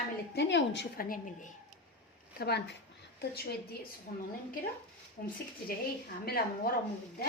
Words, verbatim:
نعمل التانية ونشوف هنعمل ايه. طبعا حطيت شويه دقيق صغننين كده ومسكت ده ايه هعملها من ورا ومن قدام.